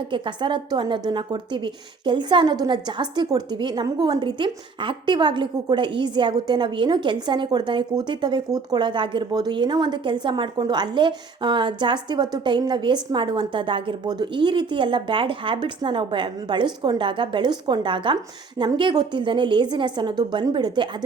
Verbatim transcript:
ಕಸರತ್ತು ಅನ್ನೋದನ್ನು ಕೊಡ್ತೀವಿ, ಕೆಲಸ ಅನ್ನೋದನ್ನು ಜಾಸ್ತಿ ಕೊಡ್ತೀವಿ, ನಮಗೂ ಒಂದು ರೀತಿ ಆ್ಯಕ್ಟಿವ್ ಆಗಲಿಕ್ಕೂ ಕೂಡ ಈಸಿ ಆಗುತ್ತೆ. ನಾವು ಏನೋ ಕೆಲಸನೇ ಕೊಡ್ತಾನೆ ಕೂತಿತ್ತವೆ ಕೂತ್ಕೊಳ್ಳೋದಾಗಿರ್ಬೋದು, ಏನೋ ಒಂದು ಕೆಲಸ ಮಾಡಿಕೊಂಡು ಅಲ್ಲೇ ಜಾಸ್ತಿ ಹೊತ್ತು ಟೈಮ್ನ ವೇಸ್ಟ್ ಮಾಡುವಂಥದ್ದಾಗಿರ್ಬೋದು. ಈ ರೀತಿ ಎಲ್ಲ ಬ್ಯಾಡ್ ಹ್ಯಾಬಿಟ್ಸ್ನ ನಾವು ಬಳಸ್ಕೊಂಡಾಗ ಬೆಳೆಸ್ಕೊಂಡಾಗ ನಮಗೆ ಗೊತ್ತಿಲ್ಲದೇ ಲೇಜಿನೆಸ್ ಅನ್ನೋದು ಬಂದುಬಿಡುತ್ತೆ. ಅದು